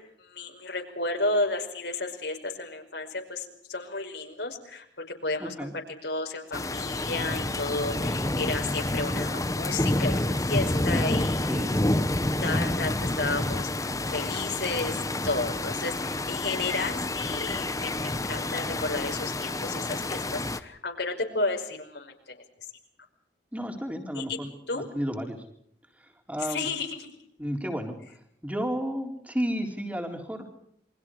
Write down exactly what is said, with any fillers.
Mi mi recuerdo de así de esas fiestas en mi infancia, pues, son muy lindos, porque podíamos Okey. compartir todos en familia y todo era siempre una música y fiesta, y cada rato estábamos felices y todo. Entonces, en general, sí, me me encanta recordar esos tiempos y esas fiestas, aunque no te puedo decir un momento en específico. No, está bien, a lo ¿Y y mejor has tú? tenido varios. Am, Sí. mm, qué bueno. Yo sí, sí, a lo mejor